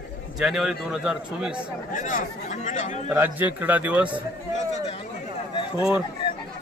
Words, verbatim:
जानेवारी दोन हजार चोवीस राज्य क्रीडा दिवस थोर